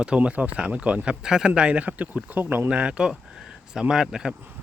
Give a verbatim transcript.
โทรมาสอบถามกันก่อนครับถ้าท่านใดนะครับจะขุดโคกหนองนาก็สามารถนะครับ